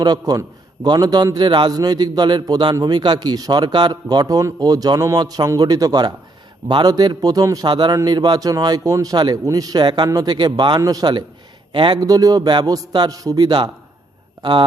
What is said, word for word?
সংরক্ষণ। গণতন্ত্রে রাজনৈতিক দলের প্রধান ভূমিকা কি? সরকার গঠন ও জনমত সংগঠিত করা। ভারতের প্রথম সাধারণ নির্বাচন হয় কোন সালে? উনিশশো একান্ন থেকে বাহান্ন সালে। একদলীয় ব্যবস্থার সুবিধা